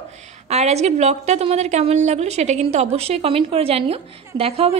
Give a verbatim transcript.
আর আজকের ব্লগটা তোমাদের কেমন লাগলো সেটা কিন্তু অবশ্যই কমেন্ট করে জানিও। দেখা হবে